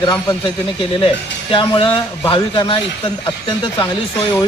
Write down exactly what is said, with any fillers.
ग्रामपंचायतीने केलेले आहे, त्यामुळं भाविकांना इतंत अत्यंत चांगली सोय होईल.